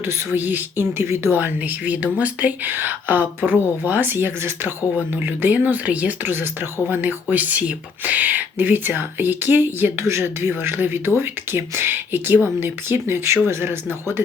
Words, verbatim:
до своїх індивідуальних відомостей про вас як застраховану людину з реєстру застрахованих осіб. Дивіться, які є дуже дві важливі довідки, які вам необхідно, якщо ви зараз знаходитесь